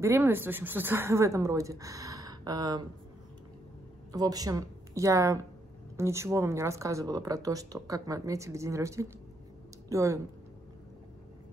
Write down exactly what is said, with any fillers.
беременность, в общем, что-то в этом роде. В общем, я ничего вам не рассказывала про то, что как мы отметили день рождения.